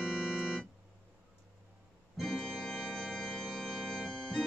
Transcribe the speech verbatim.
(no speech)